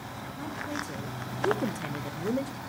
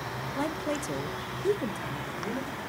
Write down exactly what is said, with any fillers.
Like Plato, you can tell me that women